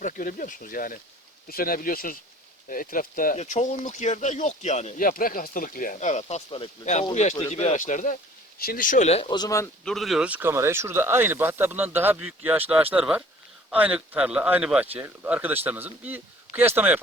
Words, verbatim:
yaprak görebiliyor musunuz yani? Bu sene biliyorsunuz etrafta... Ya çoğunluk yerde yok yani. Yaprak hastalıklı yani. Evet, hastalıklı. Yani bu yaştaki bir ağaçlarda. Şimdi şöyle, o zaman durduruyoruz kamerayı. Şurada aynı, hatta bundan daha büyük yaşlı ağaçlar var. Aynı tarla, aynı bahçe, arkadaşlarımızın bir kıyaslama yapalım.